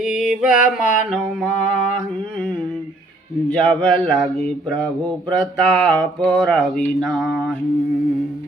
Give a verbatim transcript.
जीव मानव माही जब लगी प्रभु प्रताप रवि नाही।